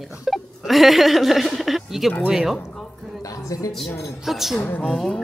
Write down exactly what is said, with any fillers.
이게 뭐예요? 후추.